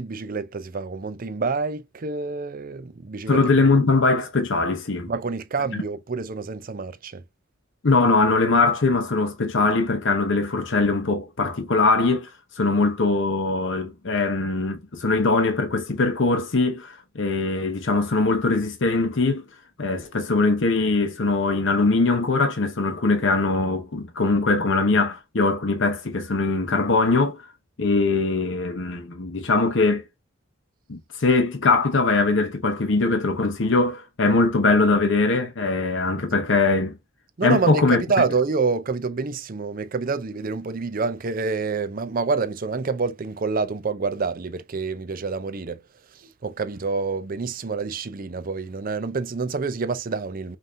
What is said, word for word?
Bicicletta si fa con mountain bike, eh, Sono biciclette delle mountain bike speciali, sì. ma con il cambio oppure sono senza marce? No, no, hanno le marce, ma sono speciali perché hanno delle forcelle un po' particolari, sono molto, ehm, sono idonee per questi percorsi e diciamo sono molto resistenti. Eh, spesso e volentieri sono in alluminio ancora, ce ne sono alcune che hanno, comunque come la mia, io ho alcuni pezzi che sono in carbonio e mm, diciamo che se ti capita vai a vederti qualche video che te lo consiglio, è molto bello da vedere, eh, anche perché No, è no, un ma po' mi è come... capitato, io ho capito benissimo, mi è capitato di vedere un po' di video anche, eh, ma, ma guarda, mi sono anche a volte incollato un po' a guardarli perché mi piaceva da morire. Ho capito benissimo la disciplina, poi non, non penso- non sapevo si chiamasse downhill.